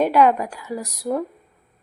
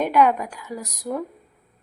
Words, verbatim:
डाळ भात हा लसूण